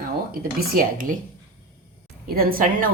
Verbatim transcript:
ನಾವು ಇದು ಬಿಸಿ ಆಗಲಿ. ಇದನ್ನು ಸಣ್ಣ